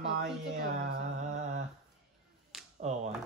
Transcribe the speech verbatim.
妈呀！哦完。